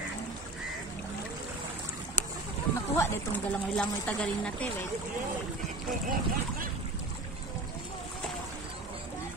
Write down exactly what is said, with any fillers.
Nakuha ditong galangoy-langoy tagarin natin. Wait.